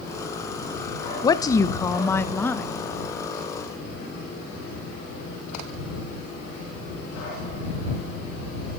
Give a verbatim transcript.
What do you call my line?